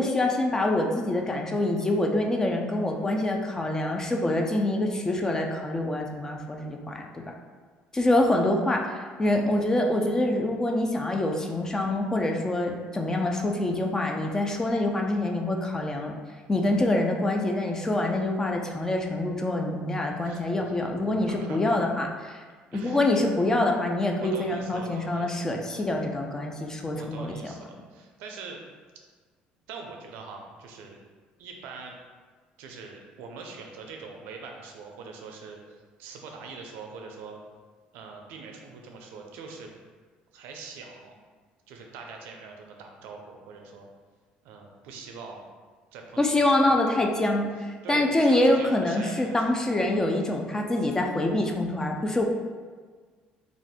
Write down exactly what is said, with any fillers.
需要先把我自己的感受以及我对那个人跟我关系的考量是否要进行一个取舍来考虑我要怎么样说这句话呀，对吧？就是有很多话人，我觉得我觉得如果你想要有情商，或者说怎么样的说出一句话，你在说那句话之前，你会考量你跟这个人的关系，在你说完那句话的强烈程度之后，你俩的关系还要不要？如果你是不要的话，如果你是不要的话，你也可以非常高情商的舍弃掉这段关系，说出某一些话。但是，但我觉得哈，就是一般，就是我们选择这种委婉的说，或者说是词不达意的说，或者说。呃，避免冲突这么说，就是还想，就是大家见面都能打个招呼，或者说，呃，不希望在不希望闹得太僵，但是这也有可能是当事人有一种他自己在回避冲突，而不是